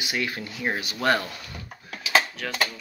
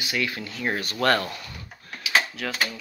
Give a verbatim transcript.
safe in here as well, just in